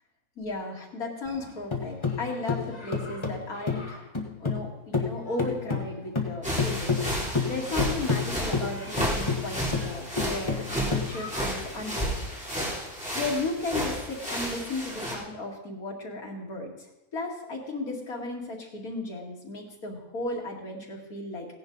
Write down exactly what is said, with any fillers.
Yeah, that sounds perfect. I love the places that aren't, you know, you know, overcrowded with the tourists. There's something magical about being in quiet spots where nature feels untouched, where you can just sit and listen to the sound of the water and birds. Plus, I think discovering such hidden gems makes the whole adventure feel like